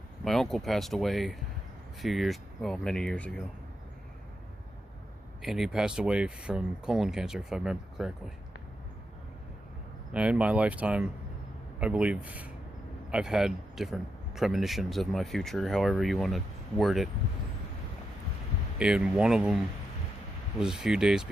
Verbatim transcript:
My uncle passed away a few years, well, many years ago. And he passed away from colon cancer, if I remember correctly. Now, in my lifetime, I believe I've had different premonitions of my future, however you want to word it. And one of them was a few days